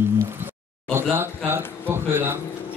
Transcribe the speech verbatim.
Od lat kark pochylam